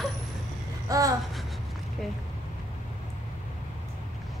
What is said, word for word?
Ah, okay.